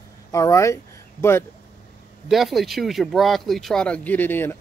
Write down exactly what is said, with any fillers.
All right, but definitely choose your broccoli. Try to get it in